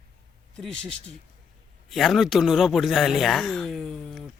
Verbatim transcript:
Three sixty இரநூத்தி தொண்ணூறுரூவா போட்டுதா இல்லையா?